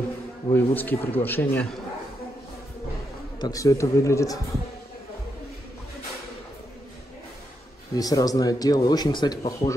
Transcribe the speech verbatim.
воеводские приглашения. Так все это выглядит. Здесь разные отделы. Очень, кстати, похоже